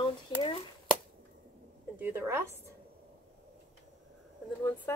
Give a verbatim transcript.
here and do the rest. And then once that's